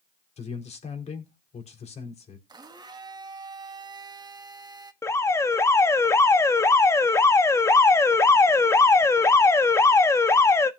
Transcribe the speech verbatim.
To the understanding or to the senses?